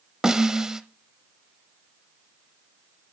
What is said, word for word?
(no speech)